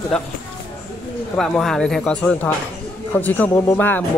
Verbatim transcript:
Đó. Các bạn mua hàng liên hệ qua số điện thoại không chín không bốn bốn ba một